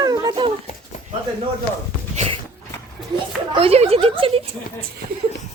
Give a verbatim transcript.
ওই যে ওই যে দিচ্ছে দিচ্ছে